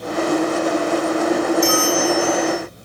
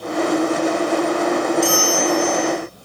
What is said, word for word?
(no speech)